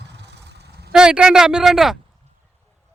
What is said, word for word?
ఇట్రండి మీరు రండి.